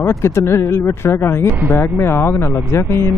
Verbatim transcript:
अब कितने railway track आएंगे, बैग में आग ना लग जाए कहीं।